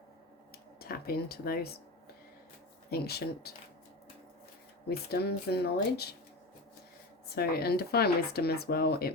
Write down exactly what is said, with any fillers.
tap into those ancient wisdoms and knowledge. So, and divine wisdom as well, it